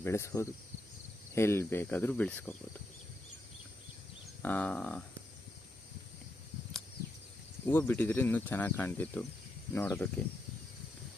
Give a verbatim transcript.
ಬೆಳೆಸ್ಬೋದು, ಎಲ್ಲಿ ಬೇಕಾದರೂ ಬೆಳೆಸ್ಕೋಬೋದು. ಹೂವು ಬಿಟ್ಟಿದ್ರೆ ಇನ್ನೂ ಚೆನ್ನಾಗಿ ಕಾಣ್ತಿತ್ತು ನೋಡೋದಕ್ಕೆ.